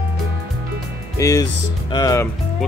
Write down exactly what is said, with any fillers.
is um, what